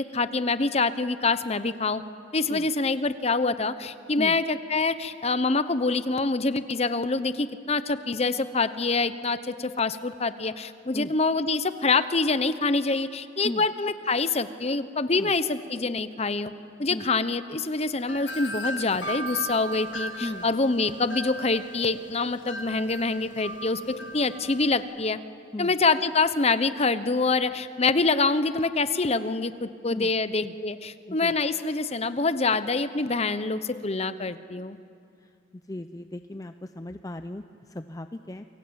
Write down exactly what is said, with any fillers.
खाती है, मैं भी चाहती हूँ कि काश मैं भी खाऊँ। तो इस वज़ह हुँ। से ना एक बार क्या हुआ था कि हुँ। मैं क्या कहता है अ, मम्मा को बोली कि मम्मा मुझे भी पिज़्ज़ा का वो लोग देखिए कितना अच्छा पिज़्ज़ा ये सब खाती है, इतना अच्छे-अच्छे फ़ास्ट फ़ूड खाती है। मुझे हुँ। तो मम्मा बोलती है ये सब खराब चीज़ है, नहीं खानी चाहिए। एक हुँ। बार तो मैं खा ही सकती हूँ, कभी मैं हुँ। ये सब चीज़ें नहीं खाई हूँ, मुझे हुँ। खानी है। तो इस वज़ह से ना मैं उस दिन बहुत ज़्यादा ही गुस्सा हो गई थी हुँ। और वो मेकअप भी जो खरीदती है इतना मतलब महँगे-महँगे खरीदती है, उसपे कितनी अच्छी भी लगती है। तो हुँ। मैं चाहती हूँ काश मैं भी खरीदूँ और मैं भी लगाऊँगी तो मैं कैसी लगूँगी खुद को हुँ, दे देख हुँ। के। तो मैं जी। ना इस वज़ह से ना बहुत ज़्यादा ही अपनी बहन लोग से तुलना करती हूँ। जी, जी। देखिए मैं आपको समझ पा रही हूँ, स्वाभाविक है